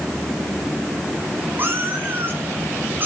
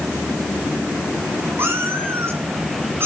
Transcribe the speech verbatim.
(no speech)